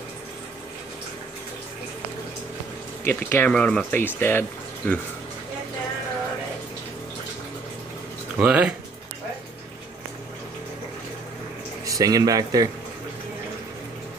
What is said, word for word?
Get the camera out of my face, Dad. Ugh. Get down on it. What? What? Singing back there?